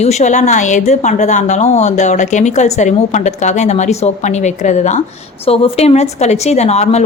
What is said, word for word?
யூஸ்வலாக நான் எது பண்ணுறதா இருந்தாலும் அதோட கெமிக்கல்ஸை ரிமூவ் பண்ணுறதுக்காக இந்த மாதிரி சோக் பண்ணி வைக்கிறது தான். ஸோ ஃபிஃப்டீன் மினிட்ஸ் கழிச்சு இதை நார்மல்